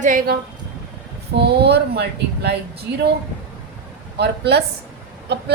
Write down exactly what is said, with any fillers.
जाएगा four multiply zero और plus